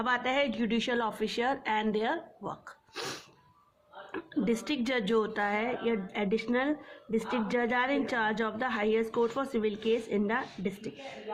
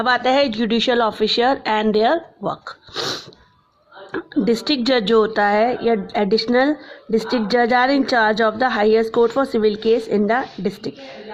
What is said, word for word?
अब आता है judicial officer and their work. District जज जो होता है या एडिशनल डिस्ट्रिक्ट जज are in charge of the highest court for civil case in the district.